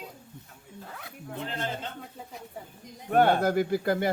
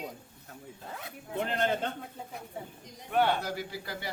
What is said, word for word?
BP कमी